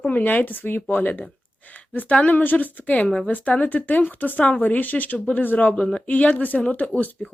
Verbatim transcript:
поміняєте свої погляди. Ви станете жорсткими, ви станете тим, хто сам вирішує, що буде зроблено і як досягнути успіху.